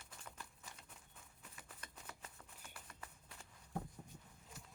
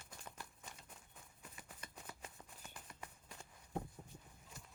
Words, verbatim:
(no speech)